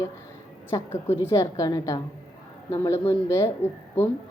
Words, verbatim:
ചക്കക്കുരു ചേർക്കാണ് കേട്ടോ. നമ്മൾ മുൻപേ ഉപ്പും